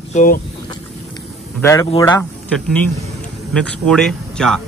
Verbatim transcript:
सो bread pakora, चटनी, mix पकौड़े, चाह।